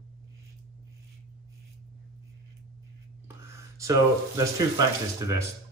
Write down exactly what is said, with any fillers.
So there's two factors to this.